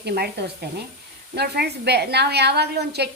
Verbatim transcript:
ಚಟ್ನಿ ಮಾಡಿ ತೋರಿಸ್ತೇನೆ ನೋಡಿ ಫ್ರೆಂಡ್ಸ್. ಬೆ ನಾವು ಯಾವಾಗಲೂ ಒಂದು ಚಟ್ನಿ